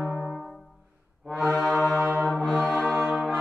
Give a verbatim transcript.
(no speech)